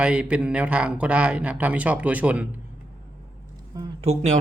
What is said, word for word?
ไปเป็นแนวทางก็ได้นะครับถ้าไม่ชอบตัวชนทุกแนว